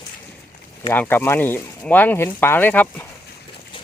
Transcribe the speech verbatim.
ยามกลับมานี่มองเห็นปลาเลยครับ